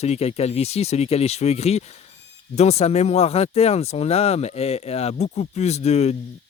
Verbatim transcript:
celui qui a le calvitie, celui qui a les cheveux gris, dans sa mémoire interne, son âme est, a beaucoup plus de,